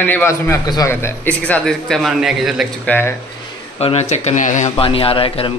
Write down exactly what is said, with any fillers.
नई बात में आपका स्वागत है। इसके साथ हमारा नया गीजर लग चुका है और मैं चेक करने आया था, यहाँ पानी आ रहा है गर्म